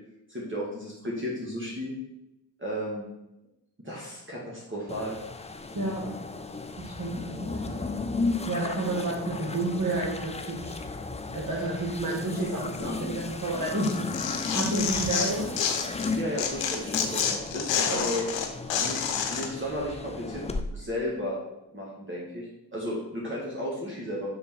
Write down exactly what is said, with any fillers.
Es gibt ja auch dieses frittierte Sushi. Ähm, das ist katastrophal. Ja, das stimmt. Ja, da kann man mal gucken, du ja eigentlich als Alternative mein Sushi auch ist auch für die ganzen Vorbereitungen. Hast du nicht gerne? Ja, ja, das ist also nicht sonderlich kompliziert selber machen, denke ich. Also du könntest auch Sushi selber machen.